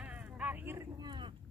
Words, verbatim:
Akhirnya